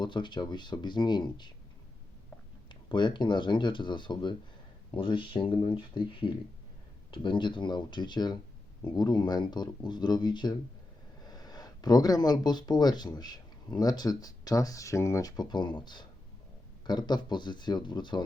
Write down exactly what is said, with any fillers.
co chciałbyś sobie zmienić? Po jakie narzędzia czy zasoby możesz sięgnąć w tej chwili? Czy będzie to nauczyciel, guru, mentor, uzdrowiciel, program albo społeczność? Nadszedł czas sięgnąć po pomoc. Karta w pozycji odwróconej.